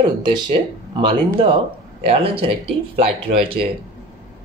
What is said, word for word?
উদ্দেশ্যে মালিন্দা এয়ারলাইন্সের একটি ফ্লাইট রয়েছে।